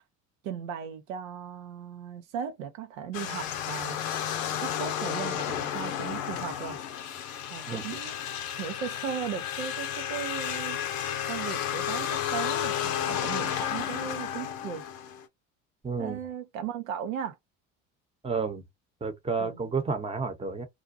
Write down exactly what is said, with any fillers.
Trình bày cho sếp để có thể đi học và sắp xếp thời gian làm việc sao cho nó phù hợp rồi. Và Dạ. cũng hiểu sơ sơ được cái cái cái cái công việc của tớ sắp tới là phải nhiệm vụ cái tính chất gì. Thế Ừ. cảm ơn cậu nha. Ừ. Được, ờ, Ừ. cậu cứ thoải mái hỏi tớ nhé.